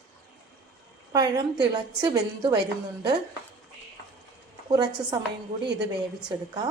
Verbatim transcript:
പഴം തിളച്ച് വെന്ത് വരുന്നുണ്ട്. കുറച്ച് സമയം കൂടി ഇത് വേവിച്ചെടുക്കാം.